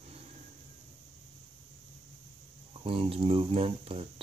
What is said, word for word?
Queen's movement, but